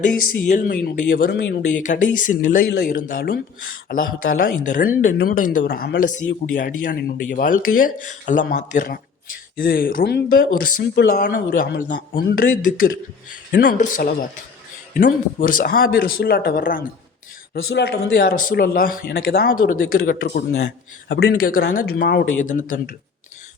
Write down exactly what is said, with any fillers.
கடைசி ஏழ்மையினுடைய வறுமையினுடைய கடைசி நிலையில் இருந்தாலும் அல்லாஹு தாலா இந்த ரெண்டு நிமிடம் இந்த ஒரு அமலை செய்யக்கூடிய அடியானினுடைய வாழ்க்கையை அல்லாஹ் மாற்றிடுறான். இது ரொம்ப ஒரு சிம்பிளான ஒரு அமல் தான். ஒன்று திக்ர், இன்னொன்று ஸலவாத். இன்னும் ஒரு சஹாபி ரசூல்லாட்ட வர்றாங்க. ரசூலாட்ட வந்து யார் ரசூலல்லாஹ் எனக்கு ஏதாவது ஒரு திக்ர் கற்றுக் கொடுங்க அப்படின்னு கேட்குறாங்க ஜுமாவுடைய தினத்தன்று.